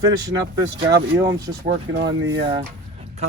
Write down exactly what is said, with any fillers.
finishing up this job. Elam's just working on the uh,